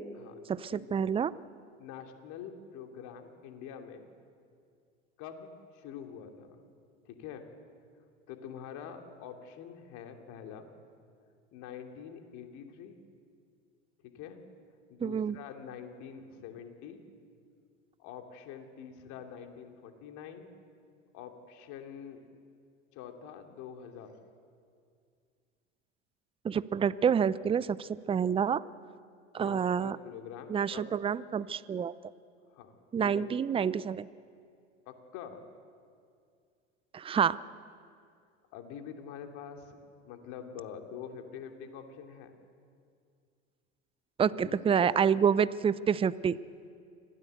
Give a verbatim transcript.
सबसे पहला national programme India में कब शुरू हुआ था? ठीक है, तो तुम्हारा ऑप्शन है पहला नाइनटीन एटी थ्री, ठीक है, दूसरा नाइनटीन सेवेंटी, ऑप्शन तीसरा नाइनटीन फोर्टी नाइन, ऑप्शन चौथा दो हज़ार। रिप्रोडक्टिव हेल्थ के लिए सबसे पहला नेशनल प्रोग्राम कब शुरू हुआ था? हाँ, नाइनटीन नाइंटी सेवन। पक्का? हाँ। अभी भी तुम्हारे पास मतलब दो फिफ्टी फिफ्टी का ऑप्शन है। ओके, तो फिर I will go with fifty fifty.